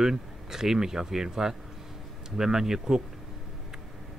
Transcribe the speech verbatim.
Schön cremig auf jeden Fall. Und wenn man hier guckt,